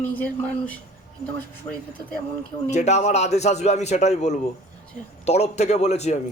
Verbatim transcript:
নিজের মানুষ, কিন্তু আমার শ্বশুরবাড়িতে তো তেমন কেউ নেই। যেটা আমার আদেশ আসবে আমি সেটাই বলবো, তরফ থেকে বলেছি আমি।